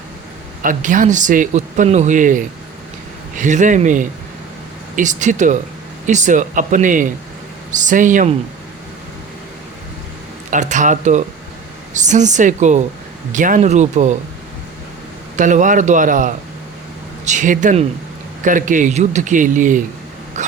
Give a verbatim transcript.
अज्ञान से उत्पन्न हुए हृदय में स्थित इस अपने संयम अर्थात संशय को ज्ञान रूप तलवार द्वारा छेदन करके युद्ध के लिए